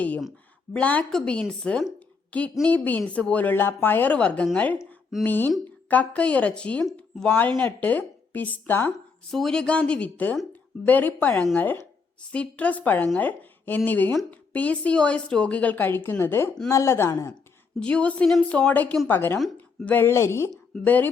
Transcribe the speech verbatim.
ചെയ്യും. Black beans, kidney beans പോലുള്ള പയറുവർഗ്ഗങ്ങൾ, മീൻ, കക്കയിറച്ചി, walnut, പിസ്ത, സൂര്യകാന്തി വിത്ത്, ബെറിപ്പഴങ്ങൾ, സിട്രസ് പഴങ്ങൾ എന്നിവയും പി സി ഒ എസ് രോഗികൾ കഴിക്കുന്നത് നല്ലതാണ്. ജ്യൂസിനും സോഡയ്ക്കും പകരം വെള്ളരി, ബെറി